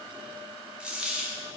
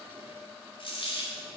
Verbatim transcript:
(no speech)